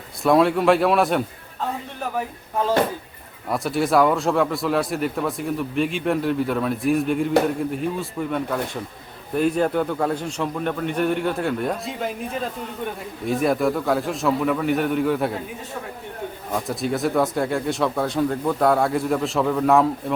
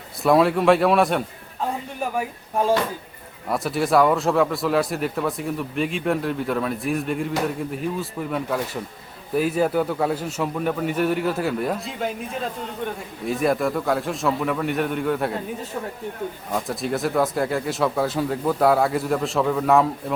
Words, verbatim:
আসসালামু আলাইকুম ভাই, কেমন আছেন? আলহামদুলিল্লাহ ভাই, ভালো আছি। আচ্ছা ঠিক আছে, আবারও সবে আপনি চলে আসছি। দেখতে পাচ্ছি কিন্তু বেগি প্যান্টের ভিতরে, মানে জিন্স বেগির ভিতরে কিন্তু হিউজ পরিমাণ কালেকশন। তো এই যে এত এত কালেকশন সম্পূর্ণ আপনি নিজেরা তৈরি করে থাকেন ভাইয়া? জি ভাই, নিজেরা তৈরি করে থাকি। এই যে এত এত কালেকশন সম্পূর্ণ আপনি নিজেরা তৈরি করে থাকেন? নিজস্ব ব্যক্তি তৈরি। আচ্ছা ঠিক আছে, তো আজকে একে একে সব কালেকশন দেখবো। তার আগে যদি আপনি সবের নাম এবং